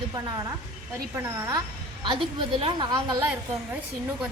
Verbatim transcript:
இது பண்ண வேணாம், வரி பண்ண வேணாம். அதுக்கு பதிலாக நாங்கள்லாம் இருக்கோங்க, இன்னும் கொஞ்சம்